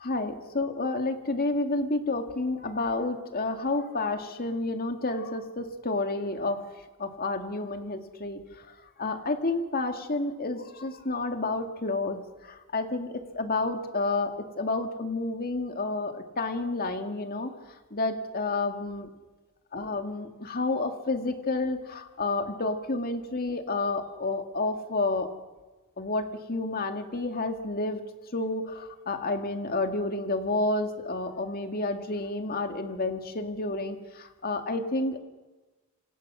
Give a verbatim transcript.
Hi. So, uh, like today, we will be talking about uh, how fashion, you know, tells us the story of of our human history. Uh, I think fashion is just not about clothes. I think it's about uh, it's about a moving uh, timeline. You know that um, um, how a physical uh, documentary uh, o- of uh, what humanity has lived through uh, I mean uh, during the wars uh, or maybe our dream our invention during uh, I think